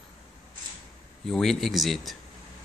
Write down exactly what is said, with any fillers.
You will exit.